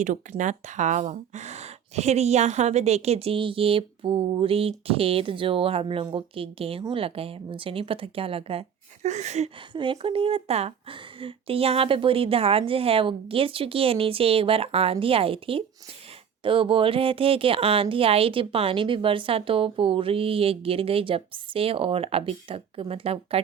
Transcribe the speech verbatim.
रुकना था वहाँ। फिर यहाँ पे देखे जी ये पूरी खेत जो हम लोगों के गेहूँ लगा है, मुझे नहीं पता क्या लगा है मेरे को नहीं पता। तो यहाँ पे पूरी धान जो है वो गिर चुकी है नीचे। एक बार आंधी आई थी तो बोल रहे थे कि आंधी आई थी, पानी भी बरसा तो पूरी ये गिर गई जब से, और अभी तक मतलब कट